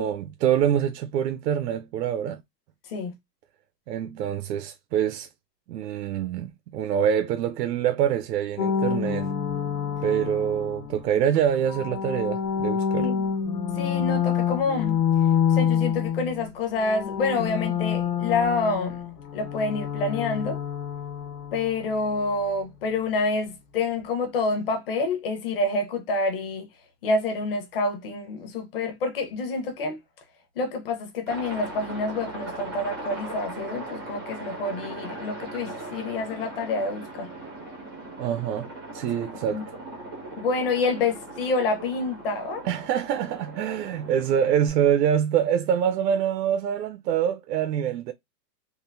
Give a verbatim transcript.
Todo lo hemos hecho por internet por ahora. Sí, Entonces, pues mm, uno ve pues lo que le aparece ahí en internet, pero toca ir allá y hacer la tarea de buscar. sí, no toca como, o sea, yo siento que con esas cosas, bueno, obviamente la, lo pueden ir planeando, pero, pero una vez tengan como todo en papel, es ir a ejecutar y, y hacer un scouting súper, porque yo siento que lo que pasa es que también las páginas web no están tan actualizadas y eso, entonces como que es mejor ir, lo que tú dices, ir y hacer la tarea de buscar. Ajá, sí, exacto. Bueno, y el vestido, la pinta, ¡ah! Eso, eso ya está, está más o menos adelantado a nivel de